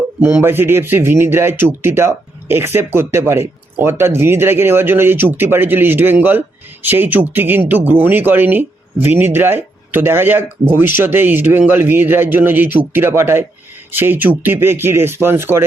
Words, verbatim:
Mumbai city FC Vinit রায়ের চুক্তিটা accept করতে পারে। অর্থাৎ ভিনিত রায়কে নেওয়ার জন্য যে চুক্তি পাঠিয়েছিল ইস্টবেঙ্গল, সেই চুক্তি কিন্তু গ্রহণই করেনি ভিনিত রায়। তো দেখা যাক ভবিষ্যতে ইস্টবেঙ্গল ভিনিত রায়ের জন্য যেই চুক্তিটা পাঠায় সেই চুক্তি পেয়ে কী রেসপন্স করে।